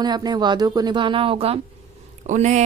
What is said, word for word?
उन्हें अपने वादों को निभाना होगा। उन्हें